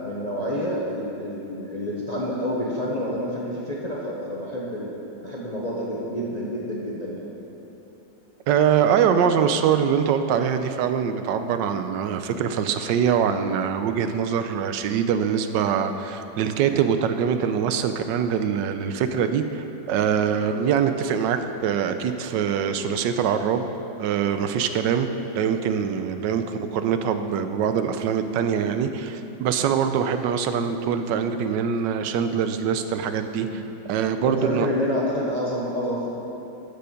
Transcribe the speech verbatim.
من النوعية اللي بتتعلق قوي بالفن، ولا انا فني في الفكرة، ف- فبحب ال... بحب الموضوع ده جدا جدا جدا يعني. آه، أيوة، معظم الصور اللي أنت قلت عليها دي فعلا بتعبر عن فكرة فلسفية وعن وجهة نظر شديدة بالنسبة للكاتب، وترجمة الممثل كمان لل- للفكرة دي. آه، يعني اتفق معاك آه، أكيد في ثلاثية العراب. آه، مفيش كلام، لا يمكن لا يمكن مقارنتها ب- ببعض الأفلام التانية يعني. بس أنا برضو بحب مثلا اتناشر أنجري مان، شندلرز ليست، الحاجات دي. آه، برضو. اتناشر انجري مان اعتقد اعظم اعظم